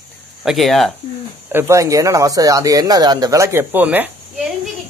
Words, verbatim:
ஓகேயா? இப்ப இங்க என்ன அது என்ன அந்த விளக்கு எப்பவுமே